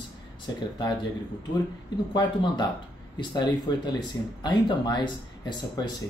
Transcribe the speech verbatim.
secretário de Agricultura, e no quarto mandato estarei fortalecendo ainda mais essa parceria.